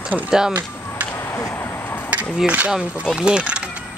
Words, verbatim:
Comme Tom. Le vieux Tom, il va pas bien.